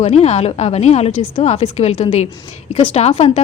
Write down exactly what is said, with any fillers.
అని ఆలో అవని ఆలోచిస్తూ ఆఫీస్కి వెళ్తుంది. ఇక స్టాఫ్ అంతా